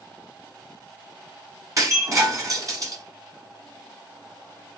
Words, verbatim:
(no speech)